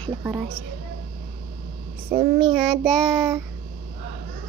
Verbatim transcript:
الفراشة. سمي هذا